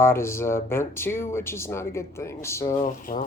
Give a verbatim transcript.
Rod is uh, bent too, which is not a good thing. So, well.